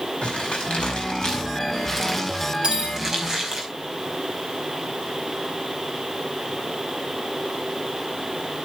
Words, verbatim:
(no speech)